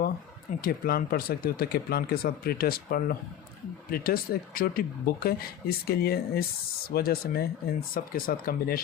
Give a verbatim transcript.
के प्लान पढ़ सकते हो तो के प्लान के साथ प्री टेस्ट पढ़ लो। प्री टेस्ट एक छोटी बुक है, इसके लिए इस वजह से मैं इन सब के साथ कम्बिनेशन